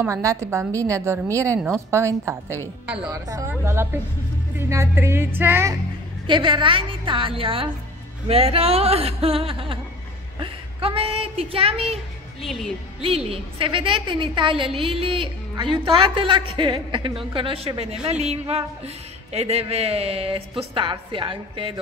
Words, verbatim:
Mandate i bambini a dormire, non spaventatevi. Allora, sono la pettinatrice che verrà in Italia, vero? Come ti chiami? Lili. Lili. Se vedete in Italia Lili, mm. aiutatela che non conosce bene la lingua e deve spostarsi anche.